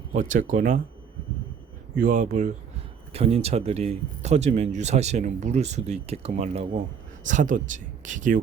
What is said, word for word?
어쨌거나 유압을 견인차들이 터지면 유사시에는 물을 수도 있게끔 하려고 사뒀지. 기계용